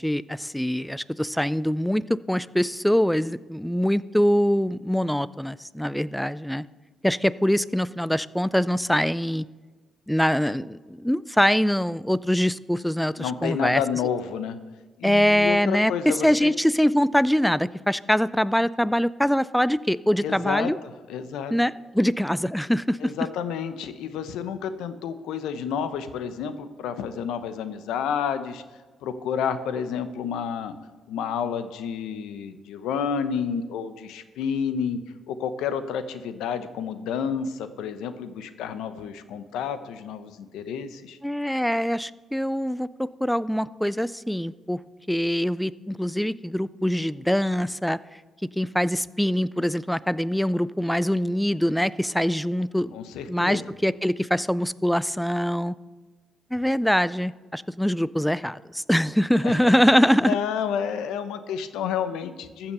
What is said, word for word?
De, assim, acho que eu tô saindo muito com as pessoas muito monótonas, na verdade, né. E acho que é por isso que no final das contas não saem na não saem no outros discursos, né, outras Não tem nada conversas. novo, né. E e É, outra né, porque coisa, se a você gente sem vontade de nada, que faz casa, trabalho, trabalho, casa, vai falar de quê? Ou de trabalho, Exato, exato. né, ou de casa. Exatamente. E você nunca tentou coisas novas, por exemplo, pra fazer novas amizades, procurar, por exemplo, uma uma aula de de running ou de spinning, ou qualquer outra atividade como dança, por exemplo, e buscar novos contatos, novos interesses? É, acho que eu vou procurar alguma coisa assim, porque eu vi inclusive que grupos de dança, que quem faz spinning, por exemplo, na academia, é um grupo mais unido, né, que sai junto, Com mais do certeza. que aquele que faz só musculação. É verdade, acho que eu tô nos grupos errados. Não, é é uma questão realmente de